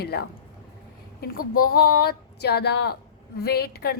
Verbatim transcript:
मिला। इनको बहुत ज़्यादा वेट करना